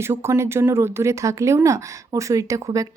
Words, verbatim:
কিছুক্ষণের জন্য রোদ্দুরে থাকলেও না ওর শরীরটা খুব একটা